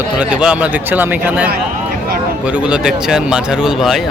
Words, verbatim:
আপনারা দেব আমরা দেখছিলাম এখানে গরুগুলো দেখছেন মাঝারুল ভাই।